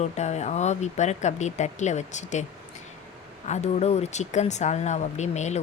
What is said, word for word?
பரோட்டாவை ஆவி பறக்க அப்படியே தட்டில் வச்சுட்டு அதோட ஒரு சிக்கன் சால்னாவை அப்படியே மேலே